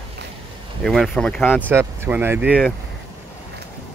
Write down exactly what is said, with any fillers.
It went from a concept to an idea.